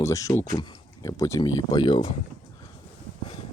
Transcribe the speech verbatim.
защолку, я потім її паяв.